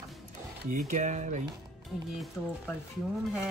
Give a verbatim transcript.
ये क्या है भाई? ये तो परफ्यूम है।